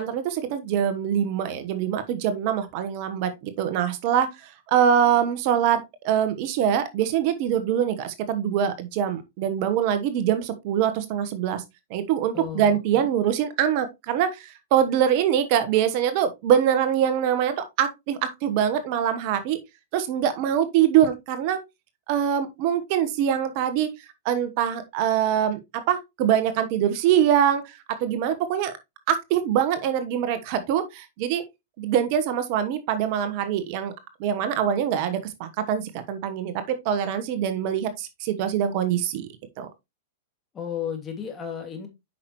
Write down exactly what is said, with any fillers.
Kantor itu sekitar jam lima ya, jam lima atau jam enam lah paling lambat gitu. Nah setelah, mmm, sholat, mmm, Isya biasanya dia tidur dulu nih Kak sekitar dua jam dan bangun lagi di jam sepuluh atau setengah sebelas. Nah itu untuk Oh. gantian ngurusin anak, karena toddler ini Kak biasanya tuh beneran yang namanya tuh aktif-aktif banget malam hari, terus nggak mau tidur karena, eee, mungkin siang tadi entah, mmm, apa, kebanyakan tidur siang atau gimana pokoknya aktif banget energi mereka tuh, jadi gantian sama suami pada malam hari yang yang mana awalnya nggak ada kesepakatan sih Kak tentang ini, tapi toleransi dan melihat si situasi dan kondisi gitu. Oh jadi, eee, ini